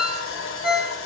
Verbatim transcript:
(no speech)